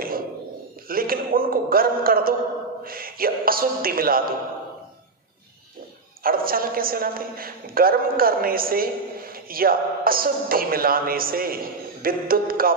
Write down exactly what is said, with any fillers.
लेकिन उनको गर्म कर दो या अशुद्धि मिला दो। अर्धशाला कैसे बनाते हैं? गर्म करने से या अशुद्धि मिलाने से विद्युत का